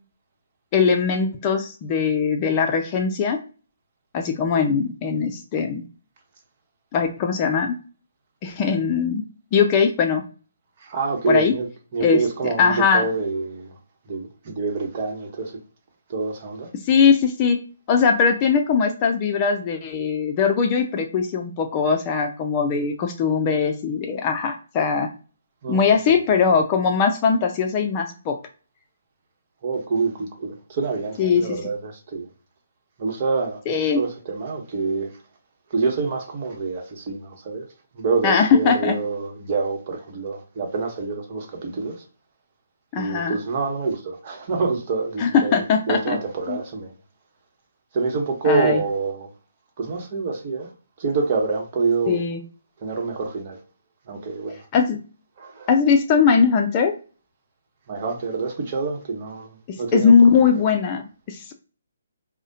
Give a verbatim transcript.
elementos de, de la regencia, así como en, en este, ¿cómo se llama? En U K, bueno, ah, okay. por ahí. U K este, es como ajá. De, de, de Bretaña y todo eso, toda esa onda. Sí, sí, sí. O sea, pero tiene como estas vibras de, de orgullo y prejuicio un poco, o sea, como de costumbres y de, ajá, o sea, mm. muy así, pero como más fantasiosa y más pop. Oh, cool, cool, cool. Suena bien, sí, ¿no? sí, la verdad, sí. Este, me gusta sí. todo ese tema, aunque pues yo soy más como de asesino, ¿sabes? Veo, ah. veo Yao, por ejemplo, y apenas salió los nuevos capítulos. Ajá. Y pues no, no me gustó, no me gustó. La, la última temporada se me, se me hizo un poco, Ay. pues no sé, vacía. Siento que habrían podido sí. tener un mejor final, aunque bueno. ¿Has, ¿has visto Mindhunter? Mindhunter, ¿lo he escuchado? Aunque no, no es es muy buena. Es